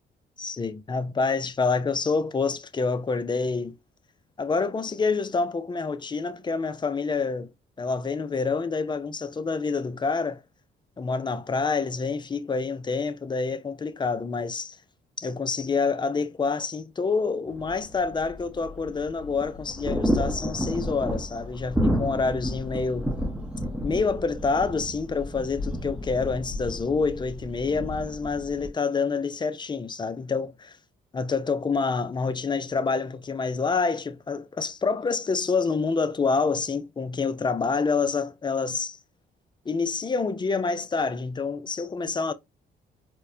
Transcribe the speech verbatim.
Sim, rapaz, te falar que eu sou o oposto, porque eu acordei. Agora eu consegui ajustar um pouco minha rotina, porque a minha família, ela vem no verão e daí bagunça toda a vida do cara. Eu moro na praia, eles vêm, fico aí um tempo, daí é complicado, mas eu consegui a- adequar, assim, tô, o mais tardar que eu tô acordando agora, consegui ajustar, são as seis horas, sabe? Já fica um horáriozinho meio meio apertado, assim, para eu fazer tudo que eu quero antes das oito, oito e meia, mas, mas ele tá dando ali certinho, sabe? Então, eu tô, tô com uma, uma rotina de trabalho um pouquinho mais light. A- As próprias pessoas no mundo atual, assim, com quem eu trabalho, elas, elas iniciam o dia mais tarde. Então, se eu começar uma